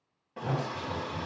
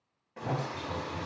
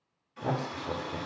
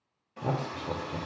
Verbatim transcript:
Das ist hoffentlich.